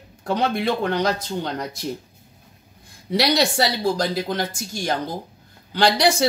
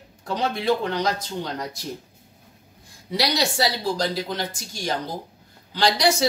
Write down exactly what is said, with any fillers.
Kama biloko nanga tsunga na tie. Ndenge sali bobande kona tiki yango. Madese